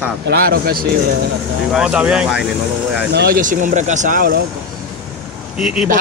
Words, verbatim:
Claro que sí, bro. No, está bien. No, yo soy un hombre casado, loco. Y, y